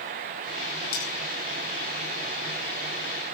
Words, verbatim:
(no speech)